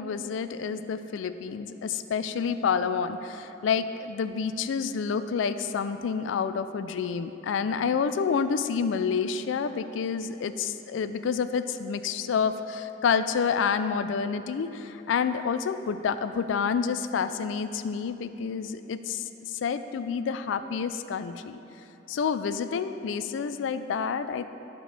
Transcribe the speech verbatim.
visit is the Philippines, especially Palawan. Like the beaches look like something out of a dream. And I also want to see Malaysia because it's uh, because of its mix of culture and modernity. And also Bhuta- Bhutan just fascinates me because it's said to be the happiest country. So visiting places like that, I